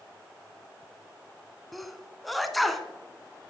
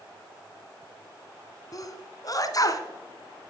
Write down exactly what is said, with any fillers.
(no speech)